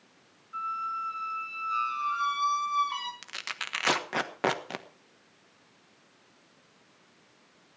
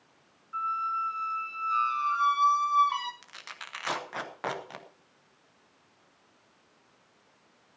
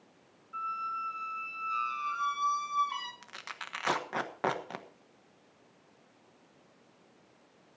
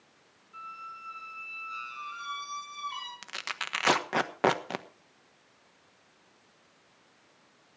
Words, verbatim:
(no speech)